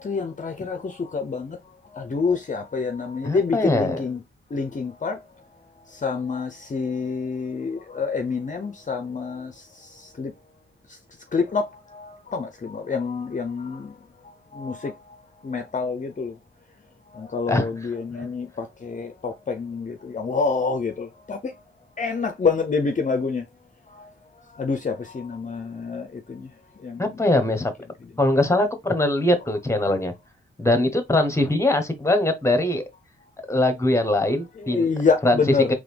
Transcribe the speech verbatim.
Tuh yang terakhir aku suka banget. Aduh, siapa ya namanya? Dia Apa bikin ya? Linkin Linkin Park sama si uh, Eminem sama Slip Slipknot. Tau nggak Slipknot? Yang yang musik metal gitu loh. Yang kalau ah. dia nyanyi pakai topeng gitu, yang wow gitu. Tapi enak banget dia bikin lagunya. Aduh, siapa sih nama itunya? Yang apa ya Mesap? Kalau nggak salah aku pernah lihat tuh channelnya. Dan itu transisinya asik banget dari lagu yang lain, iya, transisi bener. ke